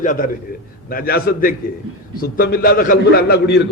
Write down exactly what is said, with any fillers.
जाता रहे நஜாசத் தேக்கே சுத்தமில்லாத கல்புல அல்லாஹ் குடி